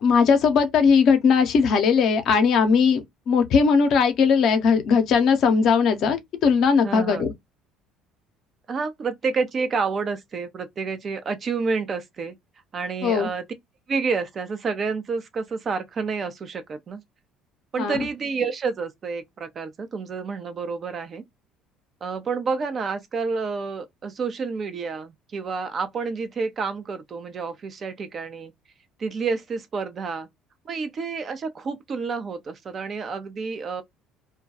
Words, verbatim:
माझ्यासोबत तर ही घटना अशी झालेली आहे आणि आम्ही मोठे म्हणून ट्राय केलेलं आहे घर घरच्यांना समजावण्याचं, की तुलना नका हां, करू. हां. हां, प्रत्येकाची एक आवड असते, प्रत्येकाची अचीव्हमेंट असते आणि हो. अ, ती वेगळी असते. असं सगळ्यांचंच कसं सारखं नाही असू शकत ना. पण हां. तरी ते यशच असतं एक प्रकारचं. तुमचं म्हणणं बरोबर आहे. अ, पण बघा ना, आजकाल अ, सोशल मीडिया किंवा आपण जिथे काम करतो म्हणजे ऑफिसच्या ठिकाणी, तिथली असते स्पर्धा. मग इथे अशा खूप तुलना होत असतात आणि अगदी अ